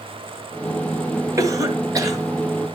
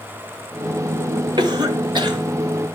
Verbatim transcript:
(no speech)